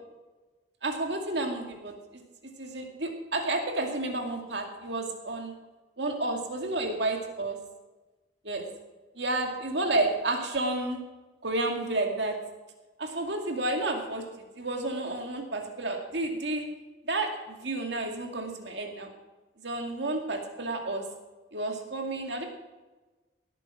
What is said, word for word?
I've forgotten that movie, but it, it is a, the, okay, I think I still remember one part. It was on one horse. Was it not a white horse? Yes. Yeah, it's more like action Korean movie like that. I forgot it, but I know I've watched it. It was on, on one particular. The, the, that view now is not coming to my head now. It's on one particular horse. It was coming. I don't,